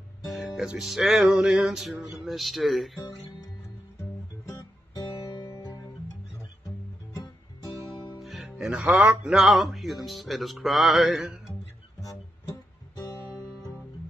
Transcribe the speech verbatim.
as we sailed into the mystic. And hark now, hear them sailors cry,